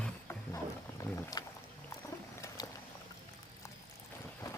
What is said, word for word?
นี่ครับ